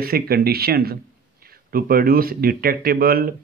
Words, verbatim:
basic conditions to produce detectable